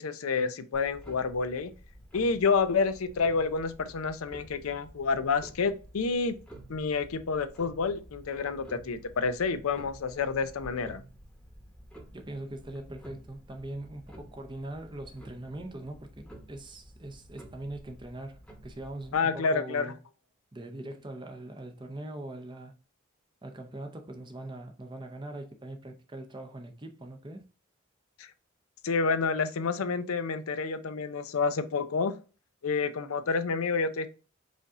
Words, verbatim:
eh, si pueden jugar vóley. Y yo a ver si traigo algunas personas también que quieran jugar básquet y mi equipo de fútbol integrándote a ti, ¿te parece? Y podemos hacer de esta manera. Yo pienso que estaría perfecto. También un poco coordinar los entrenamientos, ¿no? Porque es, es, es también hay que entrenar. Porque si vamos ah, claro, claro. de directo al, al, al torneo o a la, al campeonato, pues nos van, a, nos van a ganar. Hay que también practicar el trabajo en equipo, ¿no crees? Sí, bueno, lastimosamente me enteré yo también de eso hace poco. Eh, como tú eres mi amigo, yo te